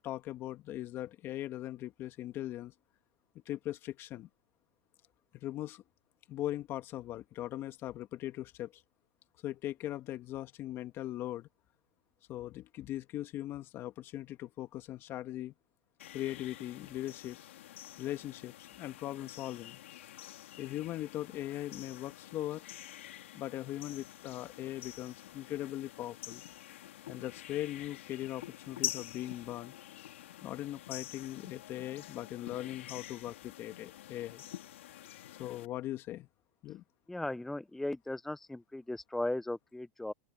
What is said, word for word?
talk about the, is that A I doesn't replace intelligence; it replaces friction. It removes boring parts of work. It automates the repetitive steps. So it take care of the exhausting mental load. So th- this gives humans the opportunity to focus on strategy, creativity, leadership, relationships, and problem solving. A human without A I may work slower, but a human with uh, A I becomes incredibly powerful. And that's where new career opportunities are being born, not in fighting with A I, but in learning how to work with A I. So, what do you say? Yeah, you know, A I does not simply destroys or create jobs.